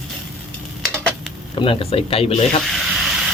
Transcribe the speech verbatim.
กำนันก็ใส่ไก่ไปเลยครับ